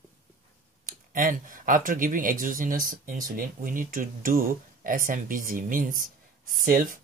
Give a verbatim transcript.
And after giving exogenous insulin, we need to do S M B G, means self